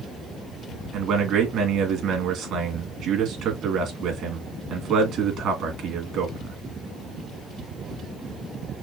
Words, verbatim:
And when a great many of his men were slain, Judas took the rest with him, and fled to the toparchy of Dothan.